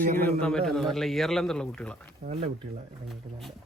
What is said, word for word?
നിർത്താൻ പറ്റുന്ന നല്ല ഇയർലെന്തുള്ള കുട്ടികളാണ്. നല്ല കുട്ടികളാണ്.